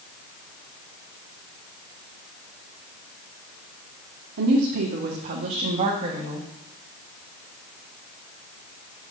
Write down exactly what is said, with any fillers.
A newspaper was published in Barkerville.